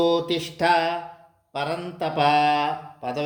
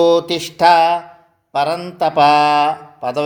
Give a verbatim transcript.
తిష్ఠ పరంతప పదవి